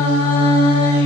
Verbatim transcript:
(no speech)